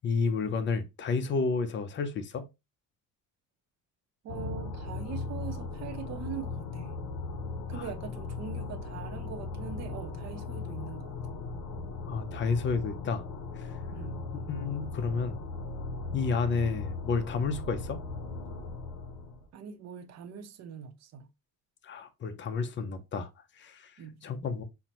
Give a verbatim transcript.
이 물건을 다이소에서 살 수 있어? 어, 다이소에서 팔기도 하는 것 같아. 근데 아, 약간 좀 종류가 다른 것 같긴 한데, 어, 다이소에도 있는 것 같아. 아, 다이소에도 있다. 음. 음, 그러면 이 안에 뭘 담을 수가 있어? 아니, 뭘 담을 수는 없어. 아, 뭘 담을 수는 없다. 음. 잠깐만.